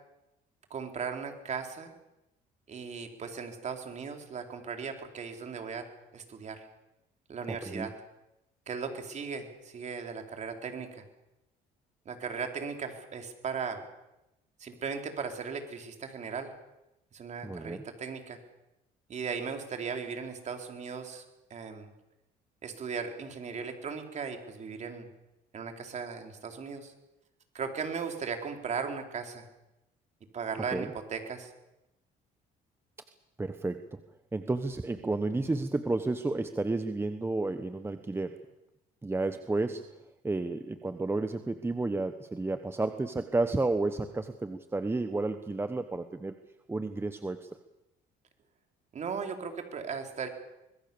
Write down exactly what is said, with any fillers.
comprar una casa y pues en Estados Unidos la compraría porque ahí es donde voy a estudiar, la Ok. universidad. ¿Qué es lo que sigue? Sigue de la carrera técnica. La carrera técnica f- es para, simplemente para ser electricista general. Es una Muy bien. carrerita técnica. Y de ahí me gustaría vivir en Estados Unidos, em, estudiar ingeniería electrónica y pues vivir en, en una casa en Estados Unidos. Creo que a mí me gustaría comprar una casa y pagarla Ok. en hipotecas. Perfecto. Entonces, eh, cuando inicies este proceso, estarías viviendo en un alquiler. Ya después, eh, cuando logres ese objetivo, ya sería pasarte esa casa o esa casa te gustaría igual alquilarla para tener un ingreso extra. No, yo creo que pre- hasta